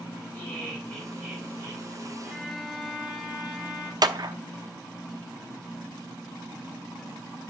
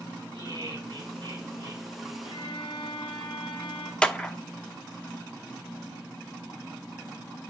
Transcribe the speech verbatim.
(no speech)